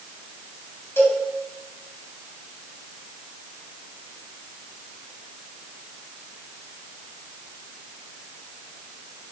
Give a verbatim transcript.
(no speech)